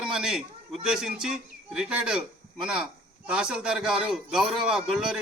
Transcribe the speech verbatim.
ఉద్దేశించి రిటైర్డ్ మన తహసీల్దార్ గారు గౌరవ గొల్లూరి